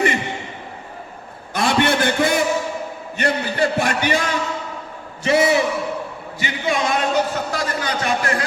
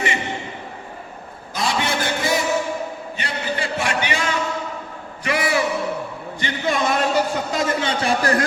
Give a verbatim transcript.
आप ये देखो, ये ये पार्टियां जो जिनको हमारे लोग सत्ता देना चाहते हैं,